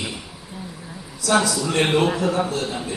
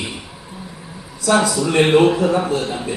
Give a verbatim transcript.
สร้างศูนย์เรียนรู้เพื่อรับมือการเปลี่ยน